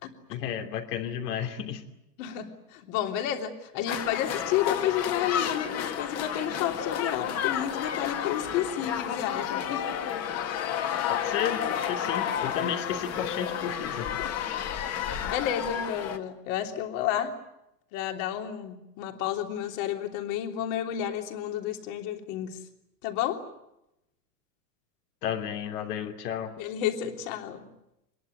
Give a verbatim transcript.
É, bacana demais. Bom, beleza. A gente pode assistir e depois a gente vai relembrando outras coisas e batendo papo sobre ela, porque tem muito detalhe que eu esqueci. O que que você acha? Pode ser, pode ser sim. Eu também esqueci bastante coisa. Beleza, então. Eu acho que eu vou lá pra dar um- uma pausa pro meu cérebro também e vou mergulhar nesse mundo do Stranger Things. Tá bom? Tá bem, valeu, tchau. Beleza, tchau.